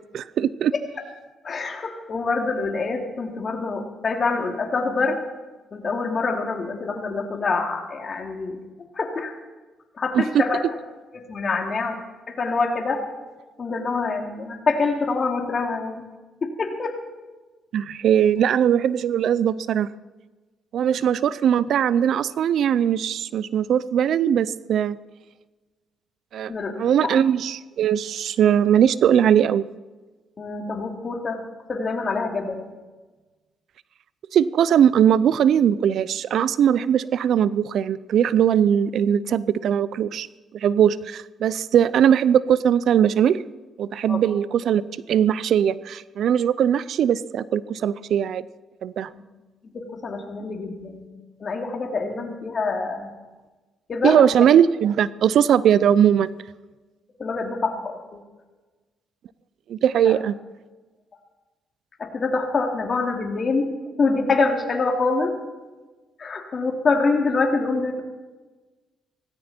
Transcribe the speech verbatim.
وبرضه القلقاس كنت برضه كنت عايزة أعمل قلقاس أخضر، كنت أول مرة أجرب القلقاس الأخضر ده طلع يعني حطيت شبت اسمه نعناع، شايفة إن هو كده الحمد لله يعني اتكلت طبعا واترمى يعني. أحي. لا انا ما بحبش القلقاس ده بصراحه، هو مش مشهور في المنطقه عندنا اصلا، يعني مش مش مشهور في بلدي، بس آه، عموما انا مش مش ماليش تقول عليه قوي. مم، طب والكوسة الكوسة دايما عليها جدل. بصي الكوسه الم- المطبوخه دي ما باكلهاش، انا اصلا ما بحبش اي حاجه مطبوخه، يعني الطبيخ اللي هو ال- المتسبك ده ما باكلوش، ما بحبوش. بس انا بحب الكوسه مثلا البشاميل، وبحب اه الكوسه المح- المحشيه، يعني انا مش باكل محشي بس اكل كوسه محشيه عادي بحبها. بحب الكوسة بشاميل جدا، أنا أي حاجة تقريبا فيها فيها كده بشاميل بحبها، او صوص ابيض عموما. في الأبيض ده تحفة أصلا. دي حقيقه. الأكل ده تحفة وإحنا جوعنا بالليل ودي حاجة مش حلوة خالص، ومضطرين دلوقتي نقوم ناكل.